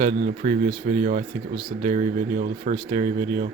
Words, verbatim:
said in the previous video, I think it was the dairy video, the first dairy video,